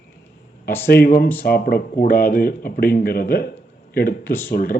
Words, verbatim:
அசைவம் சாப்பிடக்கூடாது அப்படிங்கிறத எடுத்து சொல்கிற